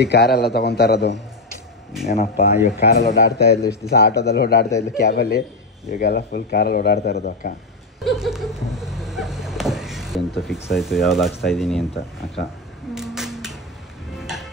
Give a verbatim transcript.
ಈ ಕಾರೆಲ್ಲ ತಗೊತಾ ಇರೋದು ಏನಪ್ಪ, ಇವಾಗ ಕಾರಲ್ಲಿ ಓಡಾಡ್ತಾ ಇದ್ಲು, ಇಷ್ಟು ದಿವಸ ಆಟೋದಲ್ಲಿ ಓಡಾಡ್ತಾ ಇದ್ಲು, ಕ್ಯಾಬಲ್ಲಿ, ಇವಾಗೆಲ್ಲ ಫುಲ್ ಕಾರಲ್ಲಿ ಓಡಾಡ್ತಾ ಇರೋದು ಅಕ್ಕ ಅಂತ ಫಿಕ್ಸ್ ಆಯಿತು ಯಾವ್ದು ಹಾಕ್ಸ್ತಾ ಇದ್ದೀನಿ ಅಂತ ಅಕ್ಕ.